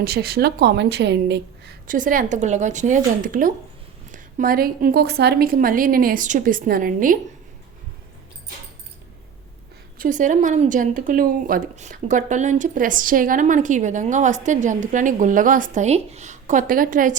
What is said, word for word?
Comment సెక్షన్లో comment చేయండి. చూసారా ఎంత గుల్లగా వచ్చినాయో జంతికలు. మరి ఇంకొకసారి మీకు మళ్ళీ నేను వేసి చూపిస్తున్నానండి. చూసారా మనం జంతికలు అది గొట్టల నుంచి ప్రెస్ చేయగానే మనకి ఈ విధంగా వస్తే జంతికలు అనేవి గుల్లగా వస్తాయి. కొత్తగా ట్రై